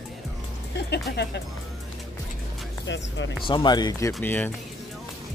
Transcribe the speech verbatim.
That's funny. Somebody would get me in.